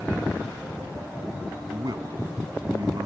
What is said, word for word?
will.